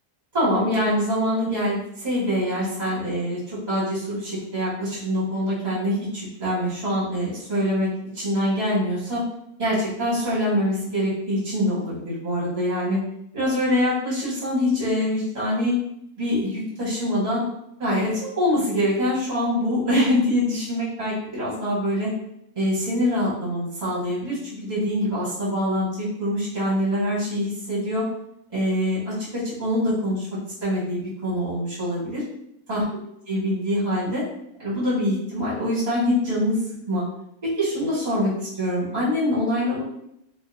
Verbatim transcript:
Tamam, yani, zamanı gelseydi eğer sen, eee, çok daha cesur bir şekilde yaklaşırdın o konuda kendine hiç yüklenme. Şu an, eee, söylemek içinden gelmiyorsa gerçekten söylenmemesi gerektiği için de olabilir bu arada. Yani, biraz öyle yaklaşırsan hiç, eee, vicdani bir yük taşımadan gayet olması gereken şu an bu diye düşünmek belki biraz daha böyle, eee, senin rahatlamanı sağlayabilir. Çünkü dediğin gibi aslında bağlantıyı kurmuş, kendileri her şeyi hissediyor. Eee, açık açık onun da konuşmak istemediği bir konu olmuş olabilir. Tahmin ettiği, bildiği hâlde. Yani, bu da bir ihtimal. O yüzden hiç canını sıkma. Peki şunu da sormak istiyorum. Annenin onaylaması